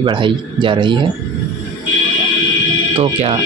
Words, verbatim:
बढ़ाई जा रही है। तो क्या